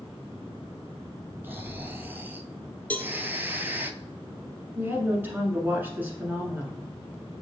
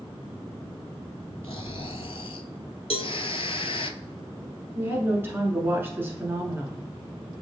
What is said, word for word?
We had no time to watch this phenomenon.